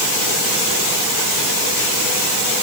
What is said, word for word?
(no speech)